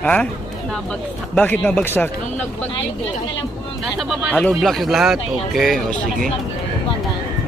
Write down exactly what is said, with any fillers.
Ha? Nabagsak. Bakit nabagsak? Nung nagbagyo. Nasa baba. Hollow block lahat? Okay, o sige.